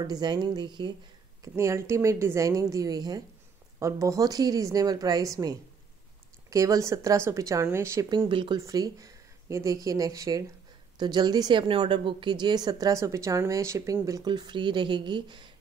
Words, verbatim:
Designing देखिए कितनी ultimate designing दी हुई है और बहुत ही रीज़नेबल प्राइस में, केवल सत्रह सौ पचानवे, शिपिंग बिल्कुल फ्री। ये देखिए नेक्स्ट शेड, तो जल्दी से अपने ऑर्डर बुक कीजिए। सत्रह सौ पचानवे, शिपिंग बिल्कुल फ्री रहेगी।